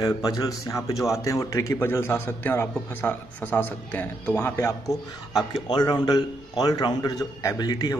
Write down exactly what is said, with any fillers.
Puzzles यहाँ पे जो आते हैं वो ट्रिकी पजल्स आ सकते हैं और आपको फंसा फंसा सकते हैं। तो वहाँ पे आपको आपकी ऑलराउंडर ऑलराउंडर जो एबिलिटी है